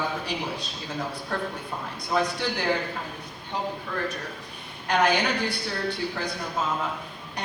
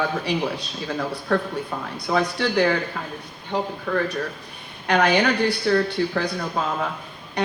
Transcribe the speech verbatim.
with English, even though it was perfectly fine. So I stood there to kind of help encourage her, and I introduced her to President Obama.